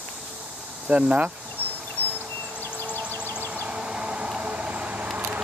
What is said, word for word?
Is that enough?